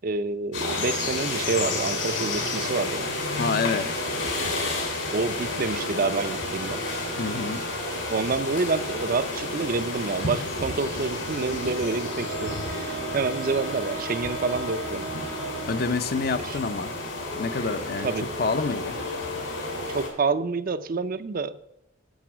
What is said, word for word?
Eee, beş sene önce şey vardı, Ankara Kulübü kilise vardı. Ha, evet. O bitmemişti daha ben gittiğimde. Hı hı. Ondan dolayı ben rahat bir şekilde girebildim yani. Başka Konsolosluğa gittim de böyle böyle gitmek istiyorum. Hemen bize verdiler yani. Schengen'i falan da yok yani. Ödemesini yaptın ama. Ne kadar yani? Tabii. Çok pahalı mıydı? Çok pahalı mıydı hatırlamıyorum da